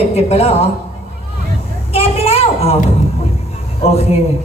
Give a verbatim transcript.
เก็บไปแล้วเหรอเก็บไปแล้วอ้าวโอเค